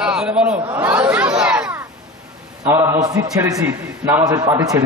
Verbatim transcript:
আমরা মসজিদ ছেড়েছি, নামাজের পাঠে ছেড়েছি।